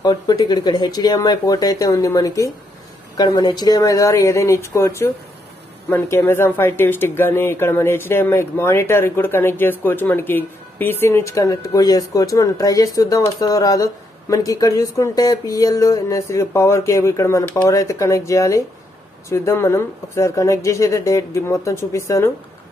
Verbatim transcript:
Output ఇక్కడ ఇక్కడ HDMI port అయితే ఉంది మనకి. ఇక్కడ మన హెచ్డిఎంఐ ద్వారా ఏదైనా ఇచ్చుకోవచ్చు. మనకి అమెజాన్ ఫైర్ టీవీ స్టిక్ గానీ ఇక్కడ మన హెచ్డిఎంఐ మానిటర్ కూడా కనెక్ట్ చేసుకోవచ్చు. మనకి పీసీ నుంచి కనెక్ట్ కూడా చేసుకోవచ్చు. మనం ట్రై చేసి చూద్దాం వస్తుందో రాదో. మనకి ఇక్కడ చూసుకుంటే పిఎల్ ఎన్ఎస్సీ పవర్ కేబుల్ ఇక్కడ మన పవర్ అయితే కనెక్ట్ చేయాలి. చూద్దాం మనం ఒకసారి కనెక్ట్ చేసి అయితే డేట్ మొత్తం చూపిస్తాను.